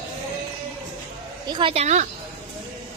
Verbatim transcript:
ที่คอยจะเนาะ